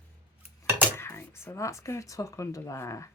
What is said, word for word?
Okay, so that's going to tuck under there.